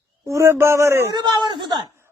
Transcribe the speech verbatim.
ওরে বাবা রে, ওরে বাবা রে সুদা